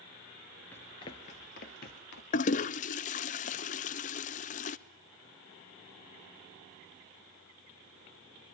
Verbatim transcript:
(no speech)